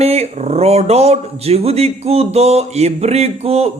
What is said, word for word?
रोडोट जिगुदिकु दो इब्रिकु